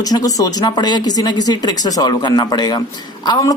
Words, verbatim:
कुछ ना कुछ सोचना पड़ेगा, किसी ना किसी ट्रिक से सॉल्व करना पड़ेगा। अब हम लोग